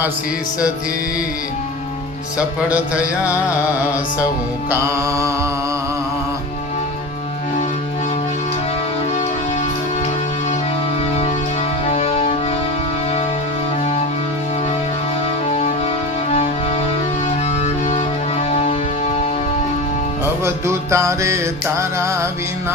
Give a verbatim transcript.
આશીષથી સફળ થયા સૌ કામ. અવધૂત તારે તારા વિના